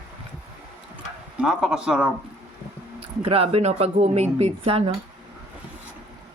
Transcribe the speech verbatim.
Napakasarap. Grabe no, pag homemade mm. pizza no.